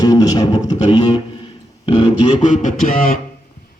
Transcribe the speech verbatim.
ਨਸ਼ਾ ਮੁਕਤ ਕਰੀਏ। ਜੇ ਕੋਈ ਬੱਚਾ